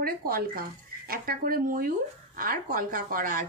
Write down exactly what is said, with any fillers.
করে কলকা, একটা করে ময়ূর আর কলকা করা আছে।